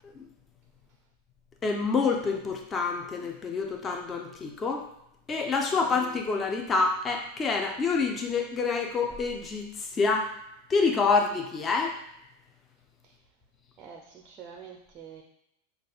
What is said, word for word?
è molto importante nel periodo tardo antico e la sua particolarità è che era di origine greco-egizia. Ti ricordi chi è? Eh, sinceramente